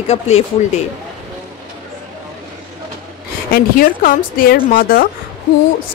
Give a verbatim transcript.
a playful day. And here comes their mother, who